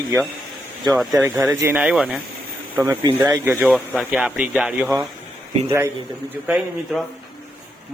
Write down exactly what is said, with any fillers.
ગયો જો અત્યારે ઘરે જઈને આવ્યો ને તો મેં પીંધરાઈ ગયો જો બાકી આપણી ગાડીઓ પીંધરાઈ ગઈ તો બીજું કંઈ નહીં મિત્રો